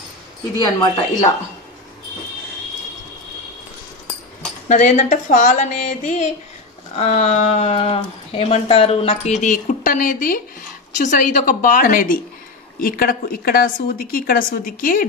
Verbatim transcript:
ఇది అన్నమాట. ఇలా నాదేంటంటే ఫాల్ అనేది ఏమంటారు, నాకు ఇది కుట్ట అనేది చూసారా, ఇది ఒక బాడ్ అనేది ఇక్కడ ఇక్కడ సూదికి ఇక్కడ సూదికి